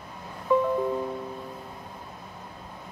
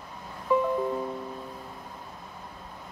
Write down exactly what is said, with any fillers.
(no speech)